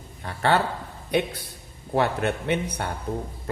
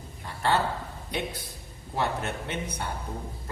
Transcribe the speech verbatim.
Akar X kuadrat min satu